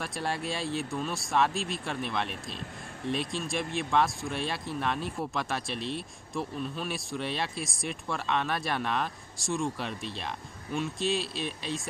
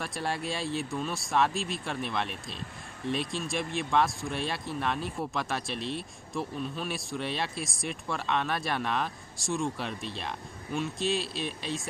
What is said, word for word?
पता चला गया ये दोनों शादी भी करने वाले थे। लेकिन जब ये बात सुरैया की नानी को पता चली तो उन्होंने सुरैया के सेट पर आना जाना शुरू कर दिया। उनके ऐसा